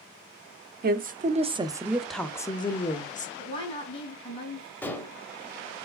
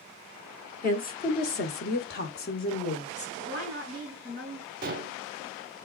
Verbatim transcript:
Hence the necessity of toxins and rings. Why not need ammonia?